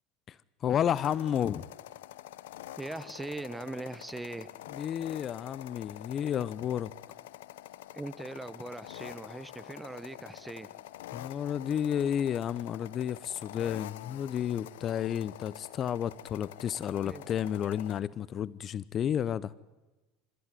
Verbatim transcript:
ولا حمو. ايه يا حسين، عامل ايه يا حسين؟ ايه يا عمي، ايه اخبارك؟ انت ايه الاخبار يا حسين؟ وحشني، فين اراضيك يا حسين؟ ارضية ايه يا عم؟ ارضية في السودان. ارضية وبتاع ايه؟ انت هتستعبط ولا بتسأل ولا انت بتعمل؟ ورن عليك ما تردش، انت ايه يا جدع؟